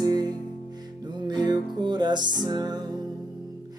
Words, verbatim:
você no meu coração.